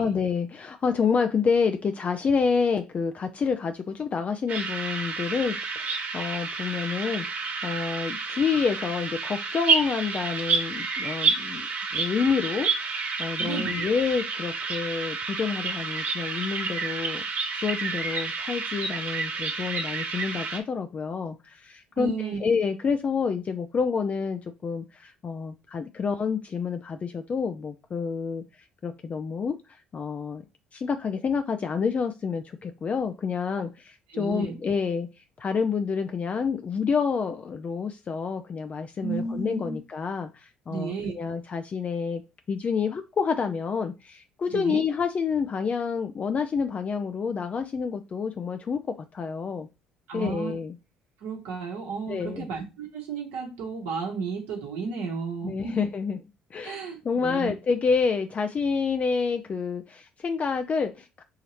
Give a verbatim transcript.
아 네. 아 정말 근데 이렇게 자신의 그 가치를 가지고 쭉 나가시는 분들을 어 보면은 어 주위에서 이제 걱정한다는 어 의미로 어 "너는 네네. 왜 그렇게 도전하려 하니? 그냥 있는 대로 주어진 대로 살지."라는 그런 조언을 많이 듣는다고 하더라고요. 그런데 음. 예 그래서 이제 뭐 그런 거는 쪼끔 어 받 그런 질문을 받으셔도 뭐 그 그렇게 너무 어 심각하게 생각하지 않으셨으면 좋겠고요. 그냥 좀 네. 예 다른 분들은 그냥 우려로써 그냥 말씀을 건넨 음. 거니까 어 네. 그냥 자신의 기준이 확고하다면 꾸준히 네. 하시는 방향 원하시는 방향으로 나가시는 것도 정말 좋을 것 같아요. 아 예. 그럴까요? 어 그렇게 네. 말씀해 주시니까 또 마음이 또 놓이네요. 네. 네. 정말 되게 자신의 그 생각을 가